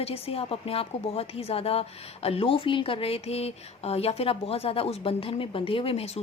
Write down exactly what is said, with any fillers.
वजह से आप अपने आप को बहुत ही ज़्यादा लो फील कर रहे थे, या फिर आप बहुत ज़्यादा उस बंधन में बंधे हुए महसूस